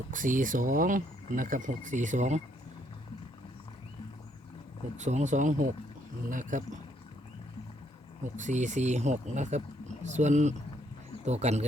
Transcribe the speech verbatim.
หกสี่สองนะครับหกสี่สองหกสองสองหกนะครับหกสี่สี่หกนะครับส่วนตัวกัน